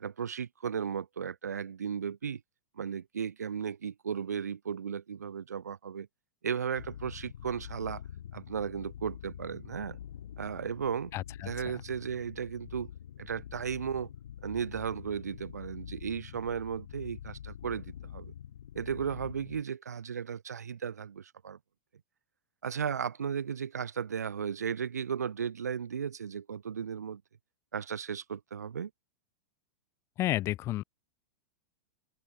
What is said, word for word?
একটা প্রশিক্ষণের মতো একটা একদিন ব্যাপী মানে কে কেমনে কি করবে, রিপোর্ট গুলা কিভাবে জমা হবে। এভাবে একটা প্রশিক্ষণশালা আপনারা কিন্তু করতে পারেন, হ্যাঁ? আ এবং আচ্ছা, দেখা আচ্ছা। গেছে যে এটা কিন্তু একটা টাইমও আ নির্ধারণ করে দিতে পারেন যে এই সময়ের মধ্যে এই কাজটা করে দিতে হবে। এতে করে হবে কি যে কাজের একটা চাহিদা থাকবে সবার মধ্যে। আচ্ছা, আপনাদেরকে যে কাজটা দেয়া হয়েছে এটা কি কোনো ডেডলাইন দিয়েছে যে কতদিনের মধ্যে কাজটা শেষ করতে হবে? হ্যাঁ, দেখুন